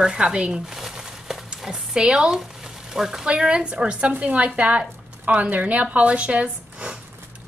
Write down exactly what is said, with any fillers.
for having a sale or clearance or something like that on their nail polishes.